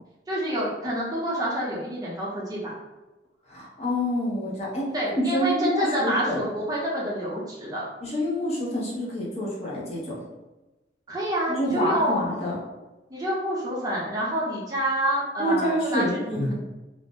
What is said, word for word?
就是有可能多多少少有一点高科技吧。哦，我知道。哎，对，那你说因为真正的木薯粉，麻薯不会那么的流质的。你说用木薯粉是不是可以做出来这种，可以啊，你就就是滑用滑的，你就用木薯粉，然后你加呃，不加不拿去水是吗？